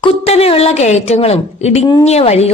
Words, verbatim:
കുത്തനെയുള്ള കയറ്റങ്ങളും ഇടുങ്ങിയ വഴികളും